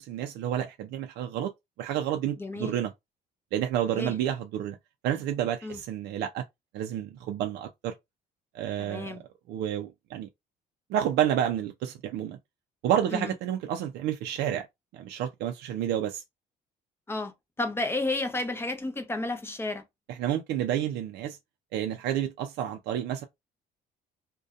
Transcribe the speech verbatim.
الناس اللي هو لأ إحنا بنعمل حاجة غلط، والحاجة الغلط دي ممكن جميل. تضرنا، لإن إحنا لو ضرينا إيه؟ البيئة هتضرنا، فالناس هتبدأ بقى إمم. تحس إن لأ، إحنا لازم ناخد بالنا أكتر، تمام. آآ، و ويعني ناخد بالنا بقى من القصة دي عمومًا، وبرضه في اهم. حاجات تانية ممكن أصلًا تتعمل في الشارع، يعني مش شرط كمان السوشيال ميديا وبس. آه، طب إيه هي طيب الحاجات اللي ممكن تعملها في الشارع؟ إحنا ممكن نبيّن للناس إن الحاجة دي بتأثّر عن طريق مثلًا